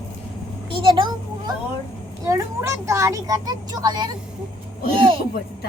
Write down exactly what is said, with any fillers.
এটাও পুরো এটাও পুরো দাড়ি কাটা চলের